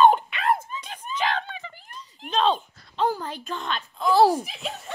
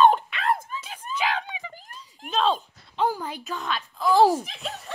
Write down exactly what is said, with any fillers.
old owls will just jump with me. No! Oh my god! Oh!